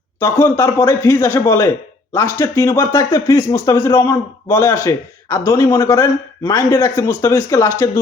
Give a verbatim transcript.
তখন তারপরে ফিজ এসে বলে, লাস্টে তিন ওভার থাকতে ফিজ মুস্তাফিজুর রহমান বলে আসে, আর ধোনি মনে করেন মাইন্ডে রাখছে মুস্তাফিজকে লাস্টের